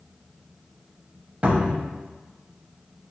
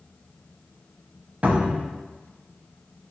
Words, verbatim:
(no speech)